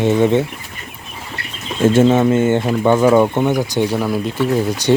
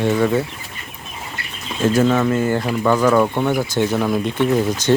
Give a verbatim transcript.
হয়ে যাবে। এই জন্য আমি এখন বাজারও কমে যাচ্ছে, এই জন্য আমি বিক্রি করে ফেলছি।